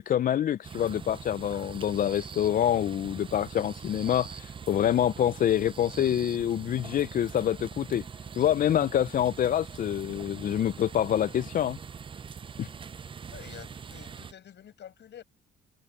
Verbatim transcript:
comme un luxe, tu vois, de partir dans dans un restaurant ou de partir en cinéma. Faut vraiment penser et repenser au budget que ça va te coûter. Tu vois, même un café en terrasse, heu, je me pose parfois la question, hein. Ouais, il y a tout est tout est devenu calculé.